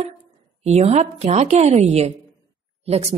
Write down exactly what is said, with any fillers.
यह आप क्या कह रही है? लक्ष्मी